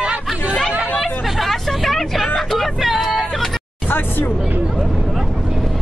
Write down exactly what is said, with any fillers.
Action.